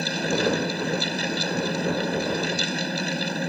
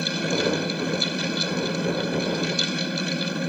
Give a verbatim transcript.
(no speech)